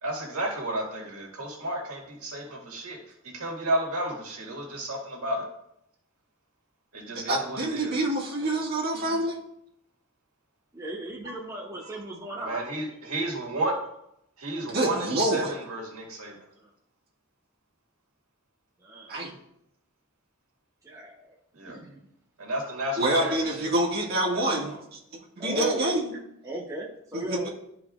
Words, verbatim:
That's exactly what I think it is. Coach Smart can't beat Saban for shit. He couldn't beat Alabama for shit. It was just something about it. It just I, didn't he beat him a few years ago, though, family? Yeah, he, he beat him when, when Saban was going out. Man, he he's one he's one and seven versus Nick Saban. Damn. Yeah. And that's the national. Well, I mean, if you're gonna get that one, beat that game. Okay. So